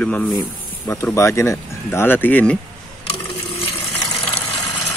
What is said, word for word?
මම මේ වතුර භාජන දාලා තියෙන්නේ.